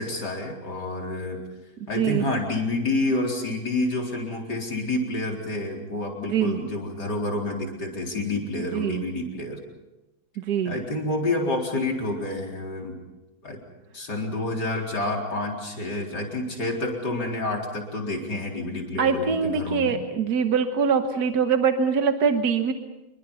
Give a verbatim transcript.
सारे। और I think जी। हाँ, डीवीडी और सीडी, जो फिल्मों के सीडी प्लेयर थे वो अब बिल्कुल जी। जो घरों घरों में दिखते थे, सीडी प्लेयर और जी। DVD player, ji. I think वो भी अब ऑब्सोलीट हो गए हैं। I- सन दो हज़ार चार पाँच छः, आई थिंक छः तक तो मैंने, आठ तक तो देखे हैं डीवीडी प्लेयर आई लोगों के थिंक घरों देखिए, में। जी बिल्कुल ऑब्सलीट हो गए, बट मुझे लगता है डीवी